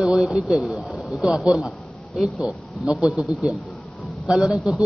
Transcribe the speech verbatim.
de criterio. De todas formas, eso no fue suficiente. San Lorenzo tuvo